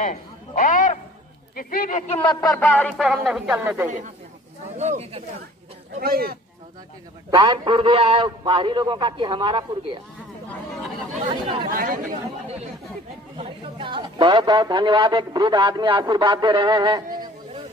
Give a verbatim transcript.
और किसी भी कीमत पर बाहरी को हम नहीं चलने देंगे। टाइम पूर गया है बाहरी लोगों का कि हमारा पूर गया। बहुत बहुत धन्यवाद। एक वृद्ध आदमी आशीर्वाद दे रहे हैं।